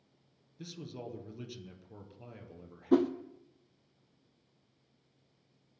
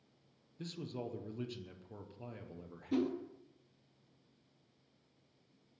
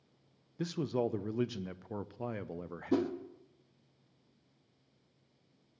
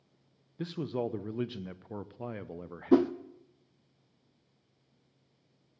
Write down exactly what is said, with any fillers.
This was all the religion that poor Pliable ever had.